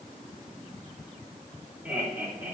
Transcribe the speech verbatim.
(no speech)